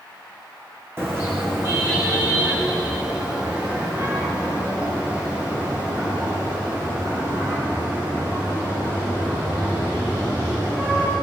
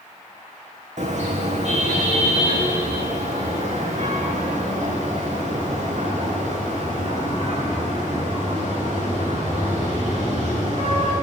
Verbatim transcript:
(no speech)